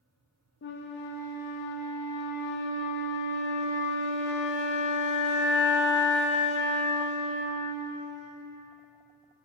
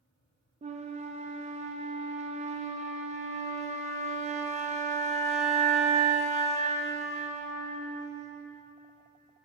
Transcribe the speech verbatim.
(no speech)